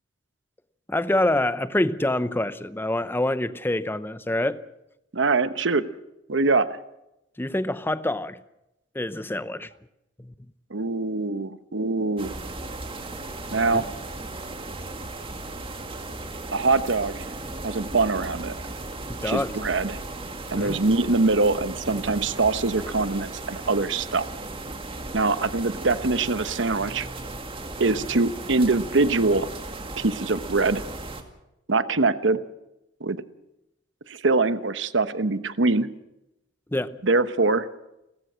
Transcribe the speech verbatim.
I've got a, a pretty dumb question, but I want I want your take on this. All right. All right. Shoot. What do you got? Do you think a hot dog is a sandwich? Ooh. Ooh. Now, a hot dog has a bun around it, which is bread, and there's meat in the middle, and sometimes sauces or condiments and other stuff. Now, I think the definition of a sandwich is two individual pieces of bread, not connected, with filling or stuff in between. Yeah. Therefore,